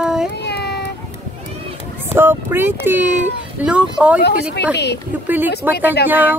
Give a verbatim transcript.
So pretty. Look, oh, yung pilik, yung pilik mata niya.